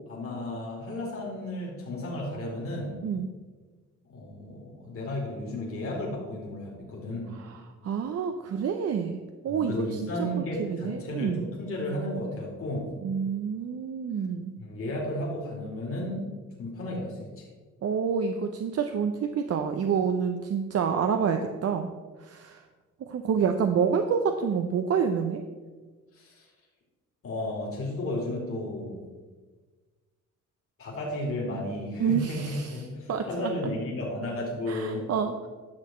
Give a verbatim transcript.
아마 한라산을 정상을 가려면은 음. 어 내가 알기로 요즘에 예약을 받고 있는 걸로 알고 있거든. 아 그래? 어 그래서 이거 진짜 입단객 꿀팁인데? 자체를 좀 음. 통제를 하는 것 같아 갖고 음. 음 예약을 하고 가면은 좀 편하게 갈 수 있지. 어 이거 진짜 좋은 팁이다. 이거는 진짜 알아봐야겠다. 어 그럼 거기 약간 먹을 것 같은 거 뭐가 유명해? 어 제주도가 요즘에 또 바가지를 많이 음. 맞아. 한다는 얘기가 많아 가지고 어.